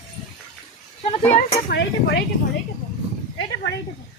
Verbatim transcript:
শোনো তুই আরেকটা পড়, এইটা পড়, এইটা পড়, এইটা পড়, এইটা পড়, এইটা পড়।